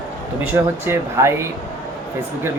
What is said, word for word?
তো বিষয় হচ্ছে ভাই ফেসবুকের